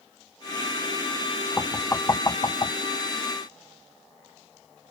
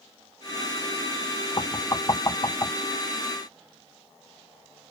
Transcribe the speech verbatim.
(no speech)